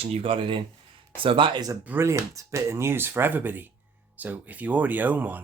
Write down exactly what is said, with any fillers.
you've got it in. So that is a brilliant bit of news for everybody. So if you already own one,